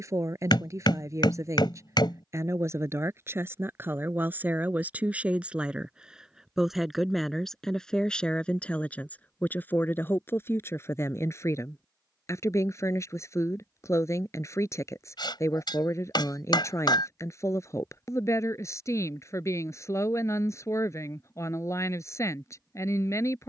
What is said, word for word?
four and twenty-five years of age. Anna was of a dark chestnut color, while Sarah was two shades lighter. Both had good manners and a fair share of intelligence, which afforded a hopeful future for them in freedom. After being furnished with food, clothing, and free tickets, they were forwarded on in triumph and full of hope. All the better esteemed for being slow and unswerving on a line of scent, and in many